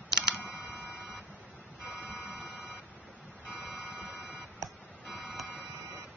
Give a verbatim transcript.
(no speech)